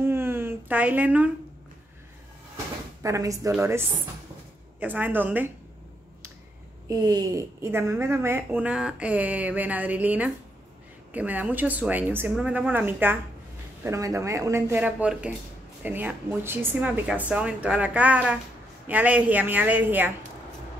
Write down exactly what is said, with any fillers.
un Tylenol para mis dolores, ya saben dónde. Y, y también me tomé una eh, Benadrylina que me da mucho sueño. Siempre me tomo la mitad, pero me tomé una entera porque tenía muchísima picazón en toda la cara. Mi alergia, mi alergia.